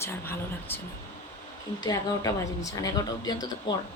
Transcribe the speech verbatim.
আর ভালো লাগছে না। কিন্তু এগারোটা বাজেনি, সাড়ে এগারোটা অবধি অন্তত পড়।